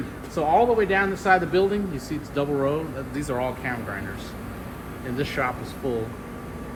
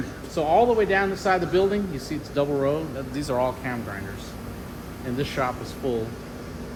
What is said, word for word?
So all the way down the side of the building, you see it's double row. These are all cam grinders. And this shop is full.